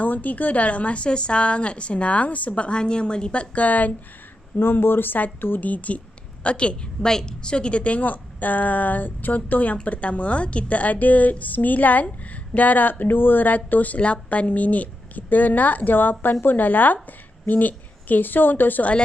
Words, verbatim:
Tahun tiga dalam masa sangat senang sebab hanya melibatkan nombor satu digit. Okey, baik. So, kita tengok uh, contoh yang pertama. Kita ada sembilan darab dua ratus lapan minit. Kita nak jawapan pun dalam minit. Okey, so untuk soalan